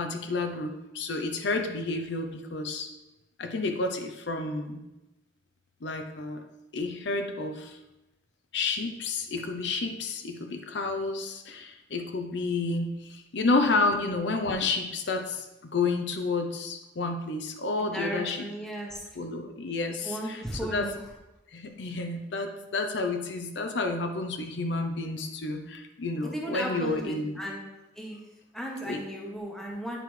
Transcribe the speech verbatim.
particular group. So it's hurt behavior because I think they got it from like uh, a herd of sheeps. It could be sheeps, it could be cows, it could be, you know how, you know, when one sheep starts going towards one place, all the other sheep Direction, yes. follow. Yes. Want to So that's follow. yeah, that's that's how it is. That's how it happens with human beings too. You It know, even when you're happens with in an if ants are in a row and one